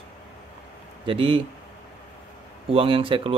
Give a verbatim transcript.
Jadi uang yang saya keluarkan